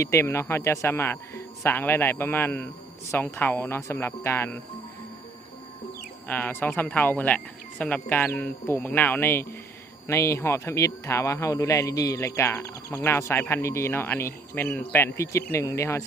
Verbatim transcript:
เต็มเนาะเขาจะสามารถสร้างรายได้ประมาณสองเท่าเนาะสำหรับการอ่าสองสามเท่าเพื่อแหละสำหรับการปลูกมะนาวในในหอบทำอิฐถามว่าเขาดูแลดีๆเลยกะมะนาวสายพันธุ์ดีๆเนาะอันนี้เป็นแป้นพิจิตรหนึ่งที่เขา